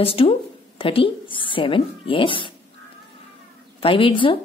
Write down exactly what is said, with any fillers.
Plus two, thirty-seven. Yes. five eights are